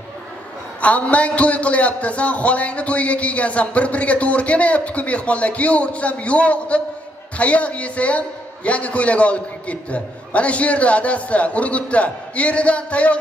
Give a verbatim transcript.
Ammang to'y qilyapti, sen xolangni to'yga kiygansan, bir-biriga to'g'ri kelmayapti-ku mehmonlar. Kuyovurtsam yo'q deb tayoq yesa ham yangi ko'ylak olib kirib ketdi. Mana shu yerda adasda, Urgutda eridan tayoq